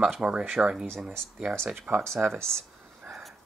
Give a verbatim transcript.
much more reassuring using this the O S H Park service.